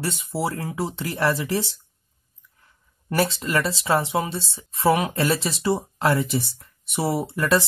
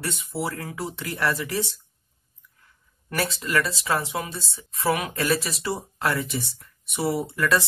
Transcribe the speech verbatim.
this four into three as it is. Next, let us transform this from L H S to R H S. So let us